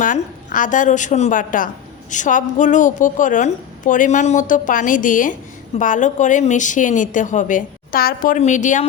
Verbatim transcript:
পরিমাণ আদা রসুন বাটা। সবগুলো উপকরণ পরিমাণ মতো পানি দিয়ে ভালো করে মিশিয়ে নিতে হবে। তারপর মিডিয়াম